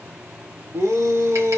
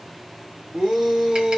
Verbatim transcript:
Ooh.